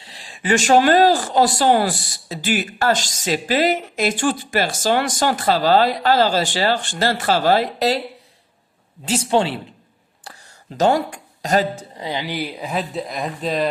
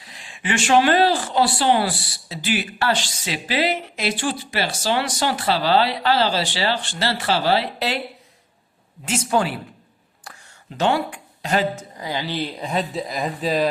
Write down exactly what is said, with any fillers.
Le chômeur au sens du H C P est toute personne sans travail à la recherche d'un travail est disponible. Donc, هاد يعني هاد هاد